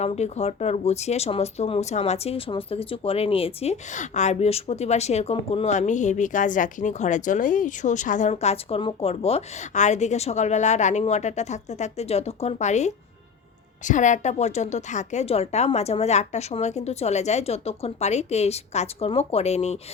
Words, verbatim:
মোটামুটি ঘর টর গুছিয়ে সমস্ত মুছামাছি সমস্ত কিছু করে নিয়েছি। আর বৃহস্পতিবার সেরকম কোনো আমি হেভি কাজ রাখিনি ঘরের জন্য, সাধারণ কাজকর্ম করব। আর এদিকে সকালবেলা রানিং ওয়াটারটা থাকতে থাকতে যতক্ষণ পারি সাড়ে আটটা পর্যন্ত থাকে জলটা, মাঝে মাঝে আটটার সময় কিন্তু চলে যায়, যতক্ষণ পারি কাজকর্ম করে নিই।